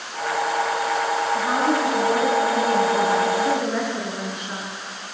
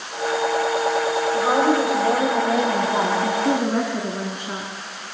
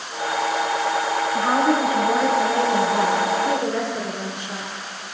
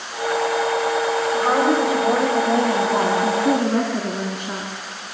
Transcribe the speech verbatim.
The houses which bordering the lake and the pond include the rest of the running shore.